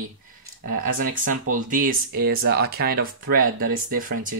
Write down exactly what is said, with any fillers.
Uh, as an example, this is a, a kind of thread that is different to